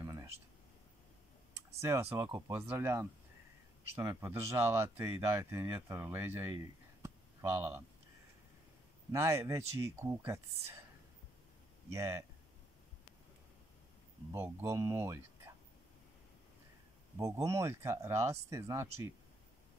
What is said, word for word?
nešto. Sve vas ovako pozdravljam, što me podržavate i dajete mi vjetar u leđa i hvala vam. Najveći kukac je bogomoljka. Bogomoljka raste, znači